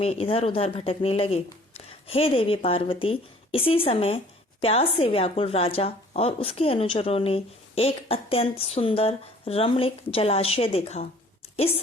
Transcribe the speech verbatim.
में इधर उधर भटकने लगे। हे देवी पार्वती, इसी समय प्यास से व्याकुल राजा और उसके अनुचरों ने एक अत्यंत सुंदर रमणीक जलाशय देखा। इस